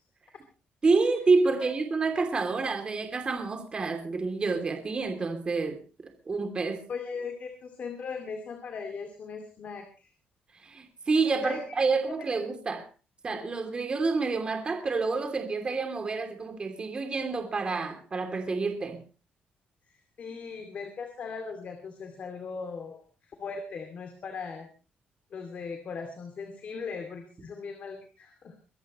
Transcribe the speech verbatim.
Sí, sí, porque ella es una cazadora, o sea, ella caza moscas, grillos y así, entonces un pez. Oye, de que tu centro de mesa para ella es un snack. Sí, y aparte a ella como que le gusta. O sea, los grillos los medio mata, pero luego los empieza a ir a mover, así como que sigue huyendo para, para perseguirte. Sí, ver cazar a los gatos es algo fuerte, no es para los de corazón sensible, porque sí son bien mal.